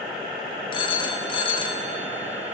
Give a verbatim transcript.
(no speech)